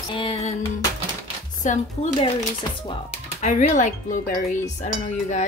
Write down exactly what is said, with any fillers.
and some blueberries as well. I really like blueberries. I don't know you guys.